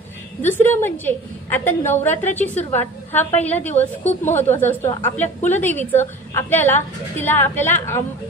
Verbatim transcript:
दुसरं म्हणजे आता नवरात्राची सुरुवात, हा पहिला दिवस खूप महत्त्वाचा असतो. आपल्या कुलदेवीचं आपल्याला तिला आपल्याला